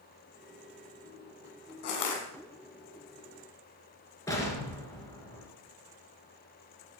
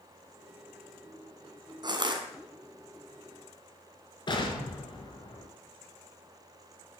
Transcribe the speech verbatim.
(no speech)